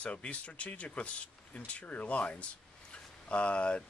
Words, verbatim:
So be strategic with interior lines. Uh,